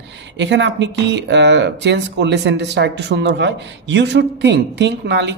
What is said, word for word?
এখানে আপনি কি চেঞ্জ করলে সেন্টেন্সটা একটু সুন্দর হয়, ইউ শুড থিঙ্ক, থিঙ্ক না